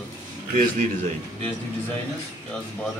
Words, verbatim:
Paisley design. Paisley designers, biraz bağda